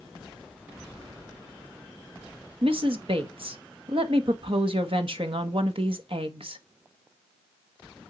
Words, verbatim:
Missus Bates, let me propose your venturing on one of these eggs.